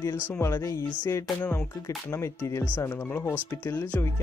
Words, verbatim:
മെറ്റീരിയൽസും വളരെ ഈസി ആയിട്ട് തന്നെ നമുക്ക് കിട്ടുന്ന മെറ്റീരിയൽസാണ്. നമ്മൾ ഹോസ്പിറ്റലിൽ ചോദിക്കുക